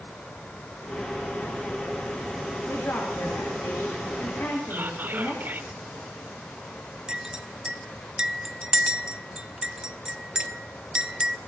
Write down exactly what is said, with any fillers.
To drop this message, cancel the next.